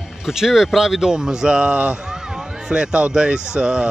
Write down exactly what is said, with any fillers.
Kočevje je pravi dom za Flat Out Days.